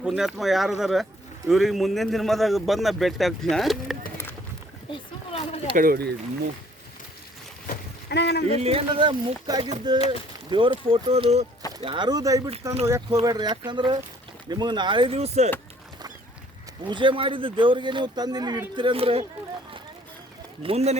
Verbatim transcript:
ಪುಣ್ಯಾತ್ಮ ಯಾರದಾರ ಇವ್ರಿಗೆ ಮುಂದಿನ ದಿನಮಾದಾಗ ಬಂದು ನಾ ಭೇಟಿ ಆಗ್ತೀನಿ. ಈ ಕಡೆ ಹೊಡಿ. ಇಲ್ಲಿ ಏನದ ಮುಕ್ಕಾಗಿದ್ದು ದೇವ್ರ ಫೋಟೋದು ಯಾರೂ ದಯವಿಟ್ಟು ತಂದು ಯಾಕೆ ಹೋಗ್ಬೇಡ್ರಿ. ಯಾಕಂದ್ರೆ ನಿಮಗೆ ನಾಳೆ ದಿವಸ ಪೂಜೆ ಮಾಡಿದ ದೇವ್ರಿಗೆ ನೀವು ತಂದು ಇಲ್ಲಿ ಇಡ್ತೀರಿ ಅಂದ್ರೆ ಮುಂದೆ